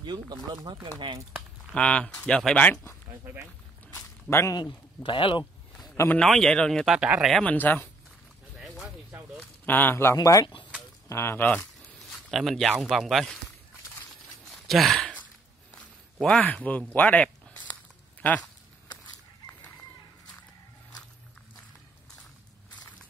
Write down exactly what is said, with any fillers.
dướng tùm lum hết ngân hàng. À giờ phải bán. Phải, phải bán. Bán rẻ luôn. Thôi mình nói vậy rồi người ta trả rẻ mình sao? Rẻ quá thì sao được? À là không bán. Ừ. À rồi. Để mình dạo một vòng coi. Chà. Quá vườn quá đẹp. Ha.